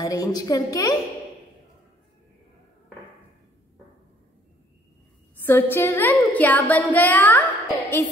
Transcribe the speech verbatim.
Arrange करके so children क्या बन गया? इस